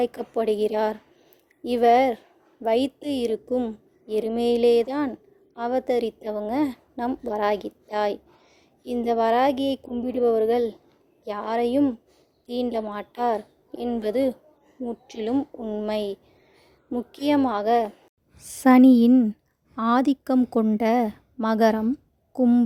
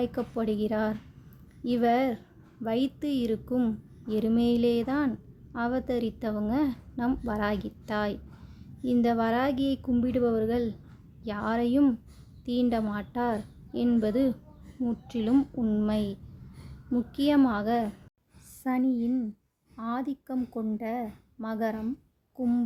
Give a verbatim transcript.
அழைக்கப்படுகிறார். இவர் வைத்து இருக்கும் எருமையிலேதான் அவதரித்தவங்க நம் வராகித்தாய். இந்த வராகியை கும்பிடுபவர்கள் யாரையும் தீண்ட மாட்டார் என்பது முற்றிலும் உண்மை. முக்கியமாக சனியின் ஆதிக்கம் கொண்ட மகரம், கும்பம்,